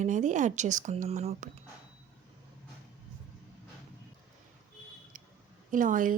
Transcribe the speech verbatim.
అనేది యాడ్ చేసుకుందాం మనం ఇప్పుడు. ఇలా ఆయిల్